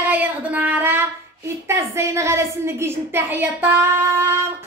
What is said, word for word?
غير غدنارا إتا الزين غادا سنكيش نتاحية طام